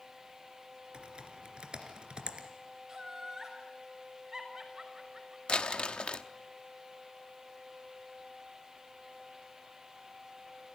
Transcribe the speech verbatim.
(no speech)